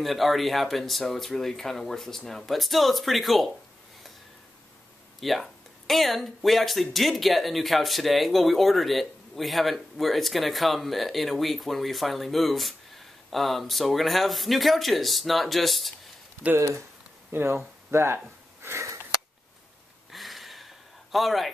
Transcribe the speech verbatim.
that already happened, so it's really kind of worthless now. But still, it's pretty cool. Yeah. And we actually did get a new couch today. Well, we ordered it. We haven't, we're, it's going to come in a week when we finally move. Um, so we're going to have new couches, not just the, you know, that. All right.